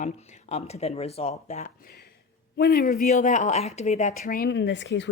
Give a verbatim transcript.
on um, to then resolve that. When I reveal that, I'll activate that terrain. In this case,